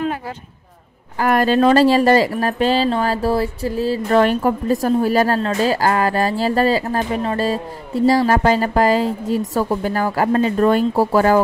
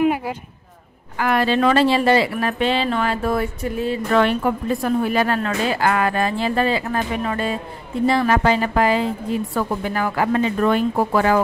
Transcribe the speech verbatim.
नगर और नोडे नेल दाड़े कना पे नोआ दो एक्चुअली ड्राइंग कॉम्पिटिशन हुइला ना नोडे और नेल दाड़े कना पे नोडे तिनांग नापाय नापाय जिंसो को बनाव का माने ड्राइंग को कराव